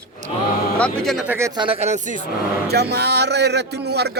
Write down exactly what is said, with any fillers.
ربي جنة كيت سنة كنسيس جماعة رتنو أرجع